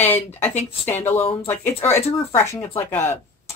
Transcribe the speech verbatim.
And I think standalones, like, it's, or it's a refreshing, it's like a,